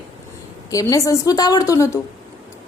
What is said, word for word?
કે એમને સંસ્કૃત આવડતું નહોતું.